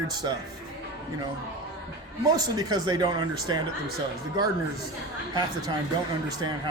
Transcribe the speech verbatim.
stuff, you know, mostly because they don't understand it themselves. The gardeners half the time don't understand how